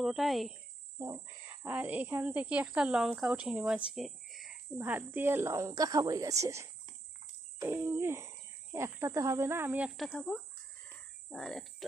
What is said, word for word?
পুরোটাই। আর এখান থেকে একটা লঙ্কা উঠিয়ে নেবো, আজকে ভাত দিয়ে লঙ্কা খাবো এই গাছের। এই একটাতে হবে না, আমি একটা খাবো আর একটা